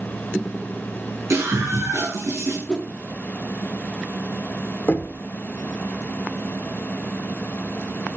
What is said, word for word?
(no speech)